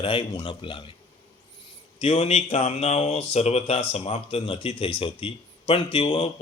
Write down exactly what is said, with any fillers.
જરાય ઉણપ લાવે. તેઓની કામનાઓ સર્વથા સમાપ્ત નથી થઈ શકતી, પણ તેઓ